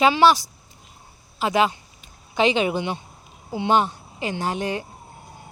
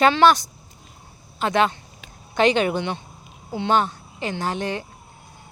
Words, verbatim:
ഷമ്മാസ് അതാ കൈ കഴുകുന്നു. ഉമ്മ എന്നാൽ